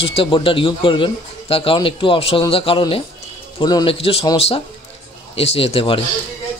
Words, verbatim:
সুস্থ বোর্ডটা রিমুভ করবেন, তার কারণ একটু অসাবধানতার কারণে ফোনে অনেক কিছু সমস্যা এসে যেতে পারে।